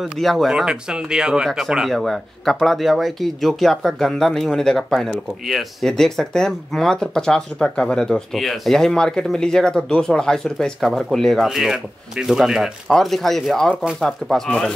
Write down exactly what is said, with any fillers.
दिया हुआ है ना, प्रोटेक्शन दिया हुआ है, कपड़ा दिया हुआ है, कपड़ा दिया हुआ है कि जो कि आपका गंदा नहीं होने देगा पैनल को। यस। ये देख सकते हैं मात्र पचास रुपए का कवर है दोस्तों। यही मार्केट में लीजिएगा तो दो सौ अढ़ाई सौ रुपए इस कवर को लेगा आप लोग को दुकानदार। और दिखाइए भैया और कौन सा आपके पास मॉडल है?